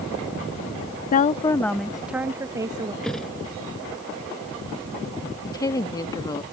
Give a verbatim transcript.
Belle, for a moment, turned her face away. Tailing interval